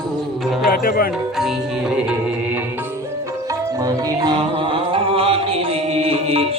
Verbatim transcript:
నీవే మహిమా